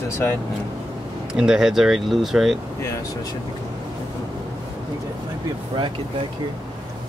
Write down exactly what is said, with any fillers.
Inside. Yeah. And the head's already loose, right? Yeah, so it should be cool. I think there might be a bracket back here.